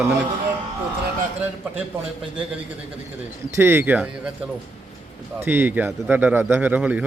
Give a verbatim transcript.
ਟੋਕਰਾ ਟਾਕਰਾ ਪੱਠੇ ਪਾਉਣੇ ਪੈਂਦੇ ਕਦੀ ਕਿਤੇ ਕਦੀ ਕਿਤੇ। ਠੀਕ ਆ ਚਲੋ ਠੀਕ ਆ। ਤੇ ਤੁਹਾਡਾ ਇਰਾਦਾ ਫਿਰ ਹੌਲੀ